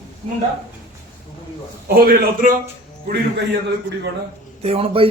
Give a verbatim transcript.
ਮੁੰਡਾ ਉਹ ਦੇ ਉਧਰ ਕੁੜੀ ਨੂੰ ਕਹੀ ਜਾਂਦਾ ਕੁੜੀ ਬਣਾ ਤੇ ਹੁਣ ਬਾਈ